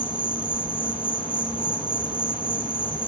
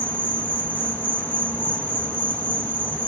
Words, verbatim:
(no speech)